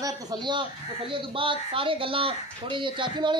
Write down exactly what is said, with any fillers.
तसलियां तसलियां तो बाद सारे गल्लां थोड़ी जी चाचू नाल